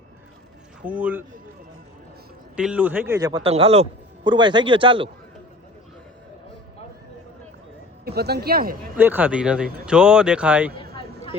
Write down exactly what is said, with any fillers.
ફૂલ ટીલ્લું થઈ ગઈ છે પતંગ. હાલો પૂરભાઈ થઈ ગયો ચાલુ. પતંગ ક્યાં છે? દેખાતી નથી. જો દેખાય